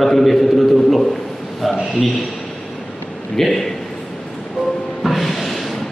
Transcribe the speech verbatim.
lebih betul-betul nah ini oke okay.